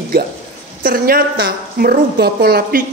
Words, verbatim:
Ternyata merubah pola pikir